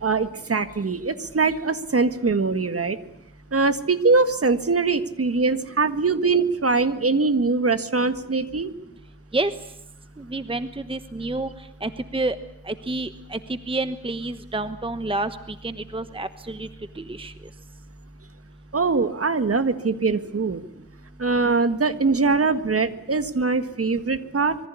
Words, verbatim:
Uh, exactly. It's like a scent memory, right? Uh, speaking of sensory experience, have you been trying any new restaurants lately? Yes, we went to this new Ethiopia, Ethi- Ethiopian place downtown last weekend. It was absolutely delicious. Oh, I love Ethiopian food. Uh, the injera bread is my favorite part.